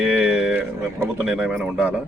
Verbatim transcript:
ఏ ప్రభుత్వ నిర్ణయమైనా ఉండాలా?